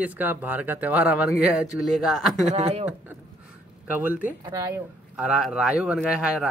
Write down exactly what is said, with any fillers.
इसका बाहर का त्योहार बन गया है चूल्हे का। रायो क्या बोलते हैं? रायो। रा, रायो बन गया है।